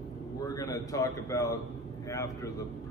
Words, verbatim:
We're going to talk about after the